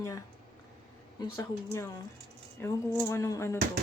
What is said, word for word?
niya. Yung sahog niya, oh. Ewan ko kung anong ano to.